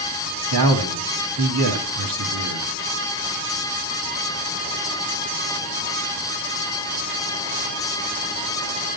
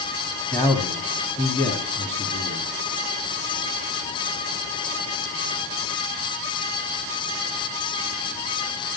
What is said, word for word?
Scoundrels who yet persevered.